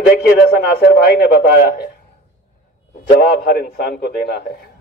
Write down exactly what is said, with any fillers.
देखिए, जैसा नासिर भाई ने बताया है, जवाब हर इंसान को देना है।